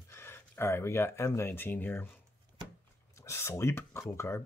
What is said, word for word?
All right, we got M nineteen here. Sleep, cool card.